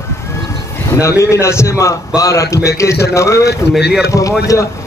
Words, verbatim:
Na mimi nasema bara tumekesha na wewe, tumelia pamoja,